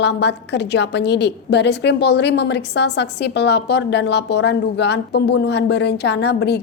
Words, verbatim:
lambat kerja penyidik. Bareskrim Polri memeriksa saksi pelapor dan laporan dugaan pembunuhan berencana Brigadir